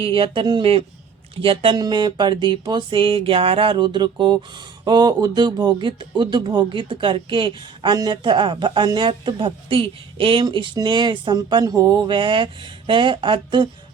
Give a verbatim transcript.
यतन में यतन में प्रदीपों से ग्यारह रुद्र को ओ उद्भोगित उद्भोगित करके अन्यथा अन्यत भक्ति एवं स्नेह संपन्न हो वह अत